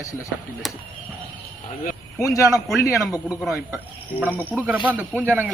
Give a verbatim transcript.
Subtilis. பூஞ்சானம் கொல்லியை நம்ம கொடுக்குறோம். இப்போ இப்போ நம்ம கொடுக்குறப்ப அந்த பூஞ்சானங்கள்